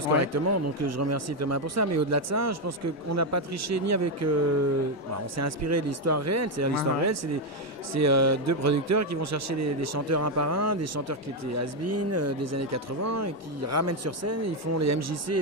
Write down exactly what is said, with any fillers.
correctement, donc je remercie Thomas pour ça, mais au-delà de ça, je pense qu'on n'a pas triché ni avec... Euh, bah, on s'est inspiré de l'histoire réelle, c'est-à-dire l'histoire ouais. réelle, c'est, des, c'est euh, deux producteurs qui vont chercher des, des chanteurs un par un, des chanteurs qui étaient has-been euh, des années quatre-vingts, et qui ramènent sur scène, et ils font les M J C